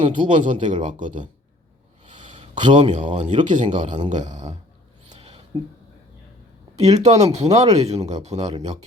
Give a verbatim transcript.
두 번 선택을 받거든. 그러면 이렇게 생각을 하는 거야. 일단은 분할을 해주는 거야. 분할을 몇 개.